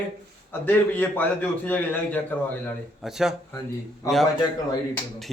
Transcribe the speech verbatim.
ਅੱਧੇ ਰੁਪਏ ਪਾ ਦੇ ਉੱਥੇ ਜਾ ਕੇ ਲੈ ਚੈੱਕ ਕਰਵਾ ਕੇ ਲਾਲੇ। ਅੱਛਾ ਹਾਂਜੀ ਆਪਾਂ ਚੈੱਕ ਕਰਵਾਈ ਡੀਟੇਲ।